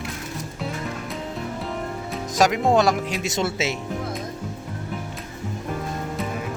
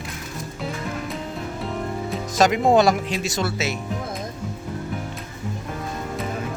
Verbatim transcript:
Sabi mo walang hindi sultay.